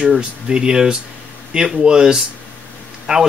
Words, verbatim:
videos. It was, I was